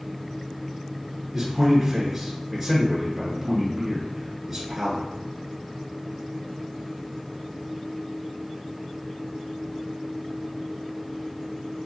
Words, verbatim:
His pointed face, accentuated by the pointed beard, was pallid.